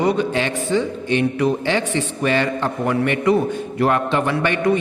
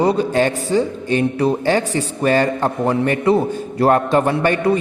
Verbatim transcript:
योग x into x square upon में to, जो आपका वन बाई टू